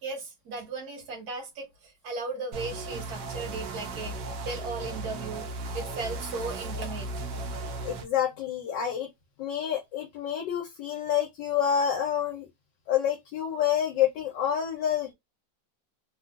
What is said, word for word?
Yes, that one is fantastic. I loved the way she structured it like a tell-all interview. It felt so intimate. Exactly. I it made it made you feel like you are uh, like you were getting all the